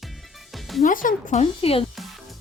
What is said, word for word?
Nice and crunchy.